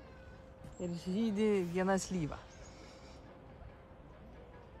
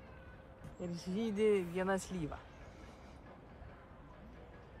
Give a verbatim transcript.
Ele ri de Guia Slива.